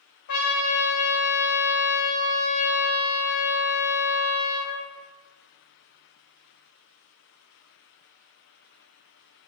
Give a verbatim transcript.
(no speech)